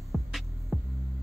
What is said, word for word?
(no speech)